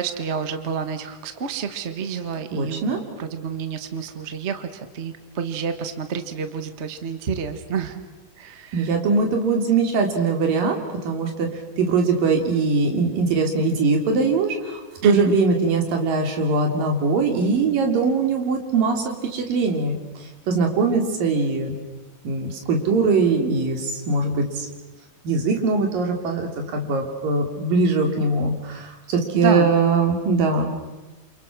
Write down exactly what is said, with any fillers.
что я уже была на этих экскурсиях, все видела, точно? И вроде бы мне нет смысла уже ехать, а ты поезжай, посмотри, тебе будет точно интересно. Я думаю, это будет замечательный вариант, потому что ты вроде бы и интересную идею подаешь, в то же время ты не оставляешь его одного, и я думаю, у него будет масса впечатлений. Познакомиться и с культурой, и, с, может быть, язык новый тоже, это как бы ближе к нему. Все-таки, да. да.